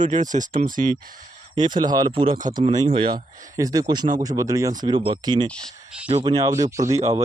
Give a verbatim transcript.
ਜਿਹੜਾ ਸਿਸਟਮ ਸੀ ਇਹ ਫਿਲਹਾਲ ਪੂਰਾ ਖਤਮ ਨਹੀਂ ਹੋਇਆ। ਇਸ ਦੇ ਕੁਛ ਨਾ ਕੁਛ ਬਦਲੀਆਂ ਵੀਰੋ ਬਾਕੀ ਨੇ, ਜੋ ਪੰਜਾਬ ਦੇ ਉੱਪਰ ਦੀ ਆਵਾ